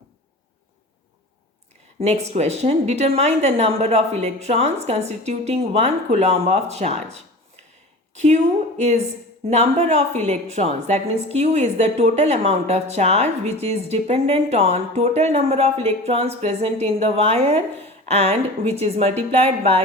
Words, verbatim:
Next question. Determine the number of electrons constituting one coulomb of charge. Q is number of electrons. That means Q is the total amount of charge which is dependent on total number of electrons present in the wire and which is multiplied by